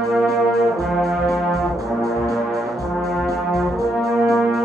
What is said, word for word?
(no speech)